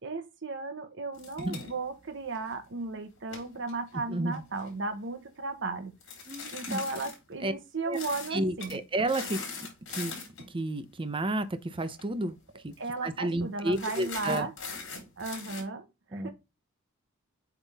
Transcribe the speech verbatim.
esse ano eu não vou criar um leitão para matar no Natal, dá muito trabalho. Então ela É, inicia o ano e assim. ela que que que que mata, que faz tudo? Que que Ela faz a faz tudo, ela vai limpeza? lá aham. Hã.